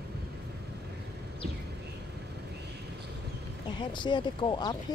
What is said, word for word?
Jeg han ser, at det går op her.